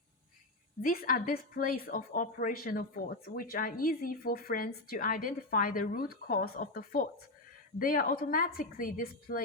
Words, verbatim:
These are displays of operational faults, which are easy for friends to identify the root cause of the fault. They are automatically displayed